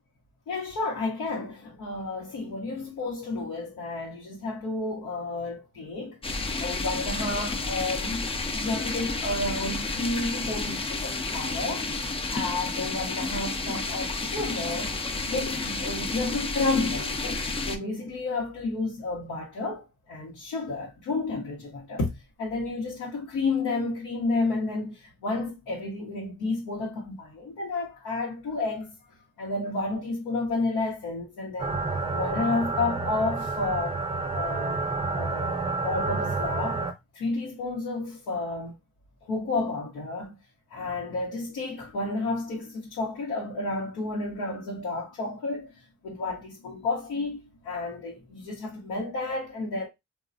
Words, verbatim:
Yeah, sure, I can. Uh, see, what you're supposed to do is that you just have to uh, take uh, one and a half eggs. You have to take around three to four teaspoons of flour and uh, one and a half cup of sugar. Which uh, you have to crumb them. Okay, so basically you have to use uh, butter and sugar, room temperature butter, and then you just have to cream them, cream them, and then once everything like these both are combined, then add, add two eggs and then one teaspoon of vanilla essence, and then one and a half cup of uh, um, all-purpose flour, three teaspoons of um, cocoa powder, and uh, just take one and a half sticks of chocolate, uh, around two hundred grams of dark chocolate, with one teaspoon coffee, and you just have to melt that, and then